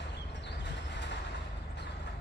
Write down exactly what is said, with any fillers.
(no speech)